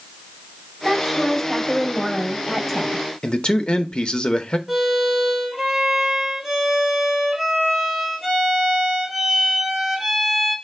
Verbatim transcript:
That's was Catherine Morrow at ten. And the two end pieces of a hef